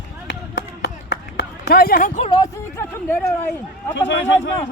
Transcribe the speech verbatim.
자 이제 한 콜 넣었으니까 좀 내려라. 천천히 천천히.